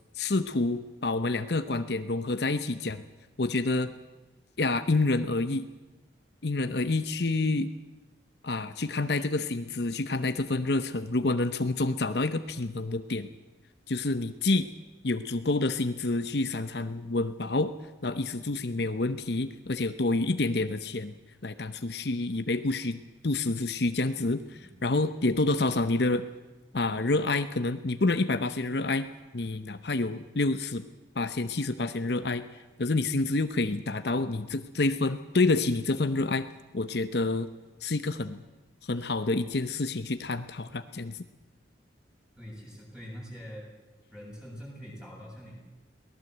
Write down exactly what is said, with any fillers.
试图把我们两个观点融合在一起讲，我觉得呀，因人而异，因人而异去啊去看待这个薪资，去看待这份热忱。如果能从中找到一个平衡的点，就是你既有足够的薪资去三餐温饱，然后衣食住行没有问题，而且有多余一点点的钱来当储蓄，以备不需不时之需这样子。然后也多多少少你的啊热爱，可能你不能一百八十热爱，你哪怕有六十八千、七十八千热爱，可是你薪资又可以达到你这这一份对得起你这份热爱，我觉得是一个很很好的一件事情去探讨了，这样子。对，其实对那些人真正可以找到像你